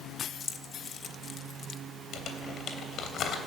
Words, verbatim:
(no speech)